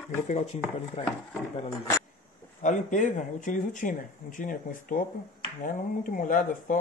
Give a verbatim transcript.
Eu vou pegar o thinner para limpar ele. A limpeza, eu utilizo o thinner. Um thinner com estopa, né? Não muito molhada, só